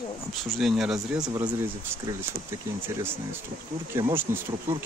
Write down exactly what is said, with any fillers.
Обсуждение разреза. В разрезе вскрылись вот такие интересные структурки. Может, не структурки.